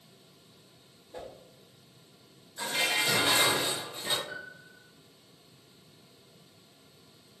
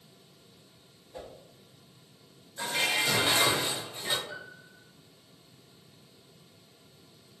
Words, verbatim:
(no speech)